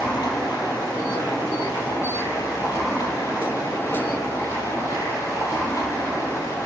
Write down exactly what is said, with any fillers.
(no speech)